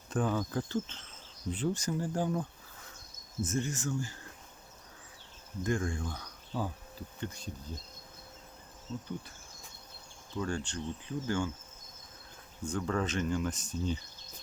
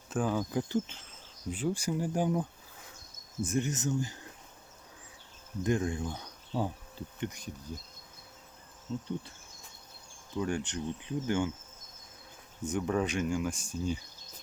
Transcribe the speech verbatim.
Так, а тут зовсім недавно зрізали дерева. А, тут підхід є. Отут поряд живуть люди, он зображення на стіні